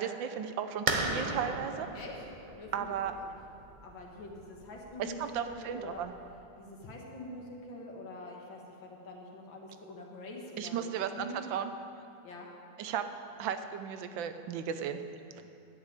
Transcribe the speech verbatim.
Disney finde ich auch schon zu viel teilweise, aber, aber hier dieses Highschool... Es kommt auf den Film drauf an. Dieses Highschool-Musical oder ich weiß nicht, was da nicht noch alles... Oder Grace... Ich muss dir was anvertrauen. Ja. Ich habe Highschool-Musical nie gesehen.